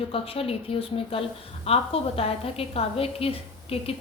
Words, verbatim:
जो कक्षा ली थी उसमें कल आपको बताया था कि काव्य किस के कितने